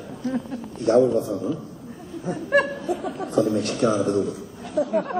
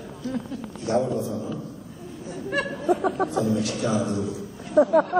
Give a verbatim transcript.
Ikaw ba sa ano? Sa mga Mexicano